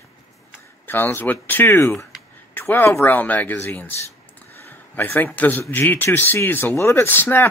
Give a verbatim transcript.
Comes with two twelve round magazines. I think the G two C is a little bit snappy.